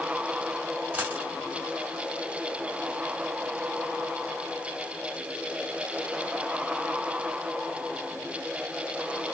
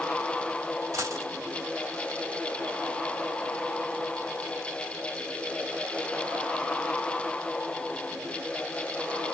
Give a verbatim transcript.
(no speech)